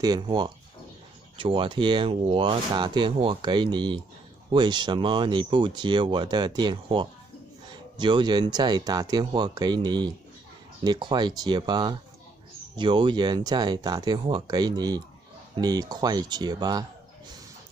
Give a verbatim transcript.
电话。昨天我打电话给你，为什么你不接我的电话？有人在打电话给你，你快接吧。有人在打电话给你，你快接吧。